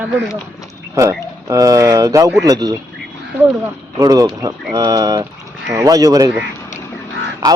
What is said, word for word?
गोडगाव. हा गाव कुठलं आहे तुझं? गोडगाव. गोडगाव. हा वाजव बरं एकदा.